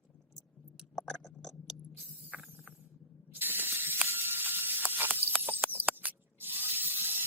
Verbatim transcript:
(no speech)